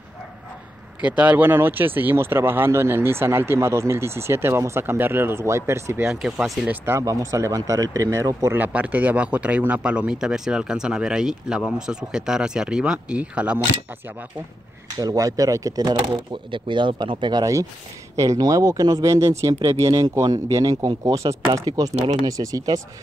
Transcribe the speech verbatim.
¿Qué tal? Buenas noches, seguimos trabajando en el Nissan Altima dos mil diecisiete. Vamos a cambiarle los wipers y vean qué fácil está. Vamos a levantar el primero. Por la parte de abajo trae una palomita, a ver si la alcanzan a ver ahí. La vamos a sujetar hacia arriba y jalamos hacia abajo el wiper. Hay que tener algo de cuidado para no pegar ahí. El nuevo que nos venden siempre vienen con, vienen con cosas, plásticos, no los necesitas.